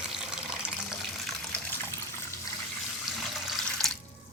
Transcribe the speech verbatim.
(no speech)